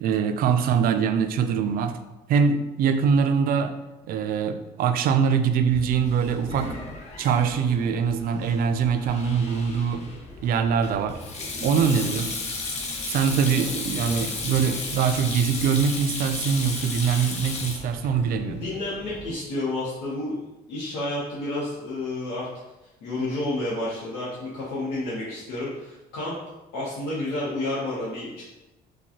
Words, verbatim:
e, kamp sandalyemle, çadırımla. Hem yakınlarında e, akşamlara gidebileceğin böyle ufak çarşı gibi en azından eğlence mekanlarının bulunduğu yerler de var. Onu öneririm. Sen tabii yani böyle daha çok gezip görmek mi istersin yoksa dinlenmek mi istersin onu bilemiyorum. Dinlenmek istiyorum aslında. Bu iş hayatı biraz e, artık yorucu olmaya başladı. Artık bir kafamı dinlemek istiyorum. Kamp aslında güzel, uyar bana. Bir